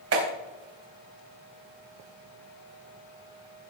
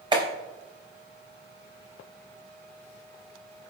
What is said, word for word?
(no speech)